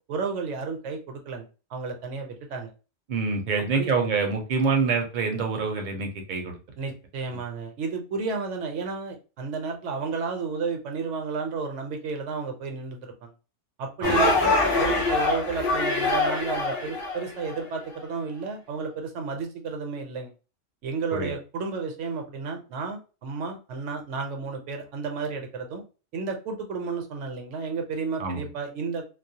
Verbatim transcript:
உறவுகள் யாரும் கை குடுக்கலங்க. அவங்கள தனியா விட்டுட்டாங்க. ம். என்னைக்கு அப்படி அவங்க முக்கியமான நேரத்துல எந்த உறவுகள் என்னைக்கு கை குடுத்துருச்சுங்க? ம். நிச்சயமாங்க. இது புரியாம தானே ஏன்னா, அந்த நேரத்துல அவங்களாவது உதவி பண்ணிருவாங்களான்ற ஒரு நம்பிக்கையில தான் அவங்க போய் நின்னுட்டுருப்பாங்க. அப்படி இருக்கிறப்ப இந்த வீட்ல உறவுகள் அப்படிங்கிறனால நாங்க அவங்கள பெரு பெருசா எதிர்பார்த்துக்கிறதும் இல்ல. அவங்கள பெருசா மதிச்சுக்கிறதுமே இல்லைங்க. எங்களுடைய புரியுது. குடும்ப விஷயம் அப்படின்னா, நான், அம்மா, அண்ணா நாங்க மூணு பேர் அந்த மாதிரி எடுக்கிறதும், இந்த கூட்டு குடும்பம்னு சொன்னேன் இல்லைங்களா? எங்க பெரியம்மா, ஆமா. பெரியப்பா இந்த